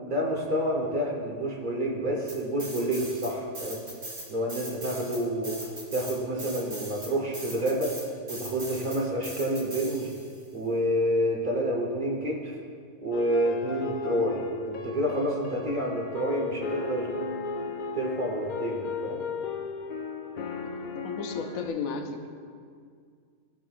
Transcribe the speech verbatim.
ده مستوى متاح للبوش بول ليج، بس البوش بول ليج صح، لو ان انت تاخده تاخد مثلا ما تروحش في الغابه وتاخد لي خمس اشكال بنج وثلاثه واثنين كتف واثنين تراي، انت كده خلاص انت هتيجي عند التراي مش هتقدر ترفع بطين. بص بتفق معاك.